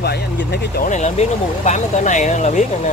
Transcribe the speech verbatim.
Vậy anh nhìn thấy cái chỗ này là biết nó mùi nó bám cái cỡ này là biết rồi nè.